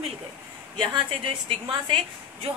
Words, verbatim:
मिल गए। यहाँ से जो स्टिग्मा से जो